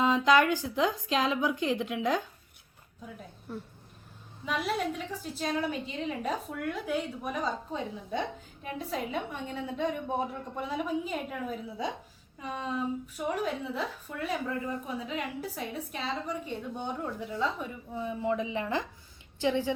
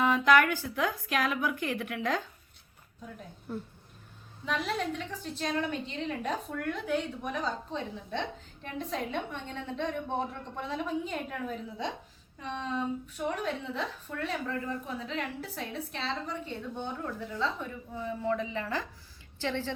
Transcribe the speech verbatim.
താഴ്വശത്ത് scallop work ചെയ്തിട്ടുണ്ട്. പറയട്ടെ, നല്ല ലെന്തിലൊക്കെ സ്റ്റിച്ച് ചെയ്യാനുള്ള മെറ്റീരിയൽ ഉണ്ട്. ഫുള്ള് ദേ ഇതുപോലെ വർക്ക് വരുന്നുണ്ട് രണ്ട് സൈഡിലും. അങ്ങനെ എന്നിട്ട് ഒരു ബോർഡർ ഒക്കെ പോലെ നല്ല ഭംഗിയായിട്ടാണ് വരുന്നത്. ഷോള് വരുന്നത് ഫുൾ എംബ്രോയിഡറി വർക്ക് വന്നിട്ട് രണ്ട് സൈഡ് സ്കാലപ്പ് വർക്ക് ചെയ്ത് ബോർഡർ കൊടുത്തിട്ടുള്ള ഒരു മോഡലിലാണ്. ചെറിയ ചെറിയ